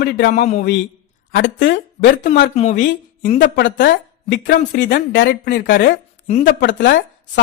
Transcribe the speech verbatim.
Comedy drama movie. அடுத்து Perth mark movie. இந்த படத்தை விக்ரம் ஸ்ரீதன் டைரக்ட் பண்ணிருக்காரு. இந்த படத்துல